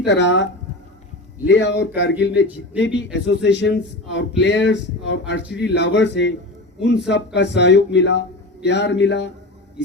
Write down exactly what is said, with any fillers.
तरह लेह और कारगिल में जितने भी एसोसिएशंस और प्लेयर्स और आर्चरी लवर्स हैं, उन सब का सहयोग मिला, प्यार मिला।